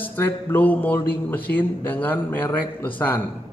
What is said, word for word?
straight blow molding machine dengan merek Lesan.